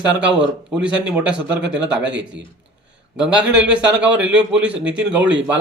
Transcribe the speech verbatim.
स्थानकावर पोलिसांनी मोठ्या सतर्कतेनं ताब्यात घेतली. गंगाखेड रेल्वे स्थानकावर रेल्वे पोलीस नितीन गवळी